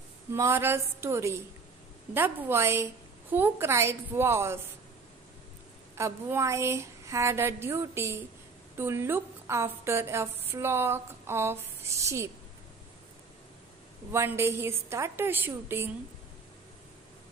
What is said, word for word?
Moral story. The boy who cried wolf. A boy had a duty to look after a flock of sheep. One day he started shooting